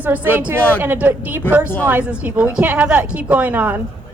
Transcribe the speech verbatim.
We're saying too, and it de depersonalizes people. We can't have that keep going on.